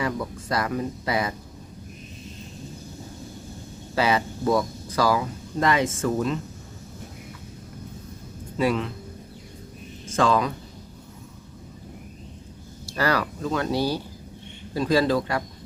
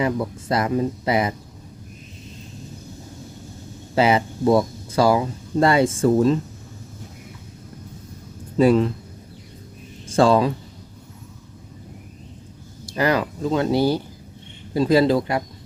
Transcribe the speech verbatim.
ห้าบวกสามเป็นแปดแปดบวกสองได้ศูนย์หนึ่งสองอ้าวลูกบอลนี้เพื่อนๆดูครับ